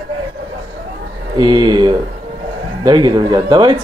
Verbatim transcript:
И, дорогие друзья, давайте